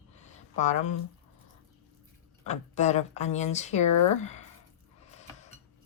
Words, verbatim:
Bottom, a bed of onions here.